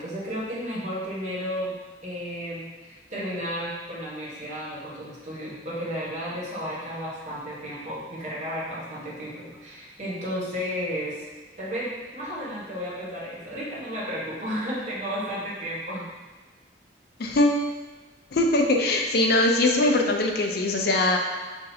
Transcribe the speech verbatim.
Entonces creo que es mejor primero eh, terminar con la universidad o con sus estudios, porque la verdad eso abarca bastante tiempo, mi carrera abarca bastante tiempo. Entonces, tal vez más adelante voy a pensar eso. Ahorita no me preocupo, tengo bastante tiempo. Sí, no, sí es muy importante lo que decís, o sea,